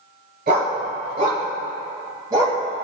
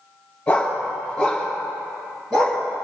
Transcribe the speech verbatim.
(no speech)